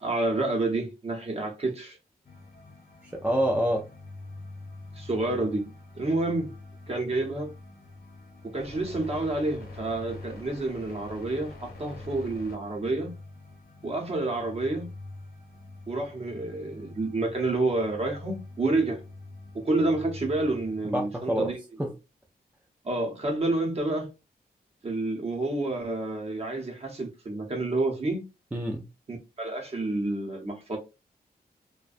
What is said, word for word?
على الرقبة دي ناحية على الكتف ش- اه اه الصغيرة دي. المهم كان جايبها وكانش لسه متعود عليها، فنزل من العربية حطها فوق العربية وقفل العربية وراح م- المكان اللي هو رايحه ورجع. وكل ده ما خدش باله ان إن بحت الشنطة دي خلاص. اه خد باله امتى بقى؟ في ال... وهو عايز يحاسب في المكان اللي هو فيه مم. ما لقاش المحفظة.